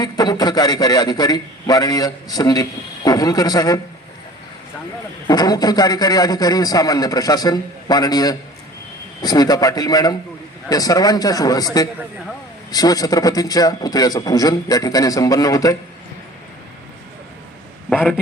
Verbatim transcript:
मुख्य कार्यकारी अधिकारी माननीय संदीप कोभुलकर साहेब, उपमुख्य कार्यकारी अधिकारी सामान्य प्रशासन माननीय स्मिता पाटील मॅडम, या सर्वांच्या शुभ हस्ते शिवछत्रपतींच्या पुतळ्याचं पूजन या ठिकाणी संपन्न होत आहे। भारतीय